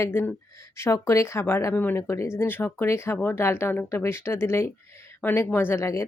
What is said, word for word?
একদিন শখ করে খাবার আমি মনে করি। যেদিন শখ করে খাবো ডালটা অনেকটা বেশিটা দিলেই অনেক মজা লাগে।